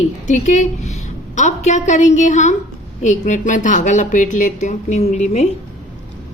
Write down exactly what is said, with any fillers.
ठीक है, अब क्या करेंगे हम, एक मिनट में धागा लपेट लेते हैं अपनी उंगली में।